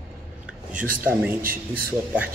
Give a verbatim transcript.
justamente em sua parte